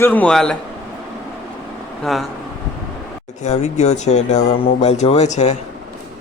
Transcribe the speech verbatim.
ચૂરમું હાલે. હા આવી ગયો છે એટલે હવે મોબાઈલ જોવે છે.